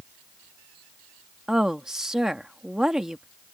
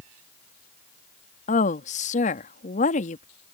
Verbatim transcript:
Oh, sir, what are you